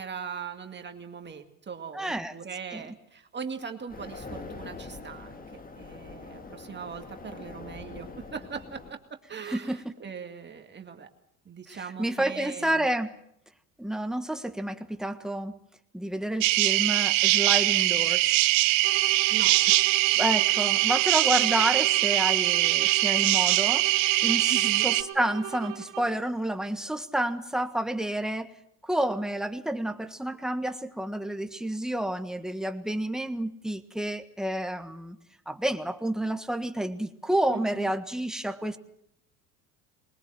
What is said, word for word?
era non era il mio momento, Eh, sì. oppure ogni tanto un po' di sfortuna ci sta anche, e la prossima volta parlerò meglio. E e vabbè, diciamo Mi fai che pensare no non so se ti è mai capitato di vedere il film Sliding Doors. No. Ecco, vattelo a guardare se hai se hai modo. In Mh-mh. sostanza, non ti spoilerò nulla, ma in sostanza fa vedere come la vita di una persona cambia a seconda delle decisioni e degli avvenimenti che, ehm, avvengono appunto nella sua vita e di come Mh-mh. reagisce a ques